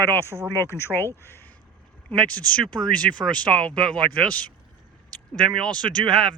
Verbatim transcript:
right off of remote control. Makes it super easy for a style of boat like this. Then we also do have